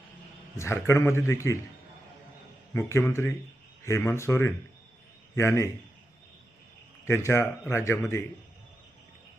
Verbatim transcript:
झारखंडमध्ये देखील मुख्यमंत्री हेमंत सोरेन याने त्यांच्या राज्यामध्ये